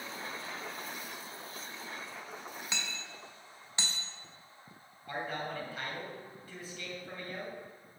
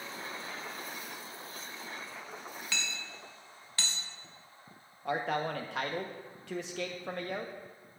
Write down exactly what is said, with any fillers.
Art thou one entitled to escape from a yoke?